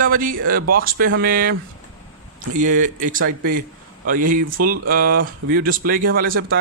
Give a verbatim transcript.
अलावा जी बॉक्स पे हमें ये एक साइड पे यही फुल व्यू डिस्प्ले के हवाले से बताया